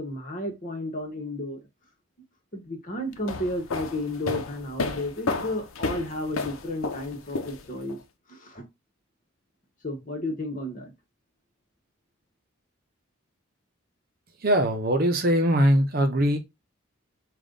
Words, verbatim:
my point on indoor, but we can't compare like indoors and outdoors. It's uh, all have a different kinds of a choice. So what do you think on that? Yeah, what do you say? I agree.